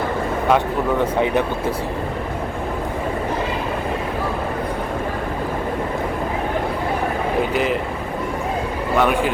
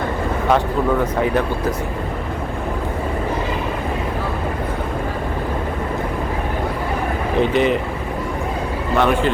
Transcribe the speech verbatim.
Fast ফুডের চাহিদা করতেছে। এই যে মানুষের